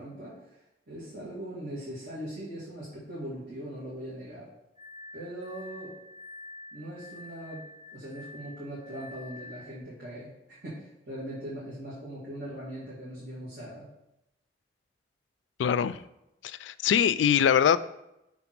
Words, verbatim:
Es algo necesario, sí, es un aspecto evolutivo, no lo voy a negar, pero no es una, o sea, no es como que una trampa donde la gente cae. Realmente no- es más como que una herramienta que nos lleva a usar. Claro. Sí, y la verdad.